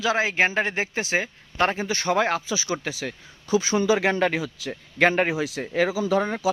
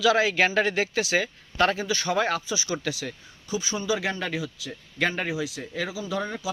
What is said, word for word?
যারা এই গ্যান্ডারি দেখতেছে তারা কিন্তু সবাই আফসোস করতেছে, খুব সুন্দর গ্যান্ডারি হচ্ছে গ্যান্ডারি হয়েছে এরকম ধরনের